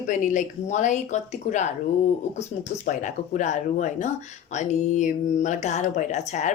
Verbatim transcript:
पनि लाइक मलाई कति कुराहरू उकुस मुकुस भइरहेको कुराहरू हैन अनि मलाई गाह्रो भइरहेछ यार